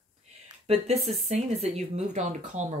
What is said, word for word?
But this is saying is that you've moved on to calmer